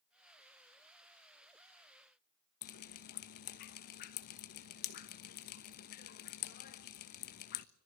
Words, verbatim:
(no speech)